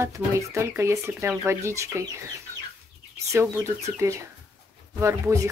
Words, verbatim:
отмыть. Только если прям водичкой. Все будут теперь в арбузе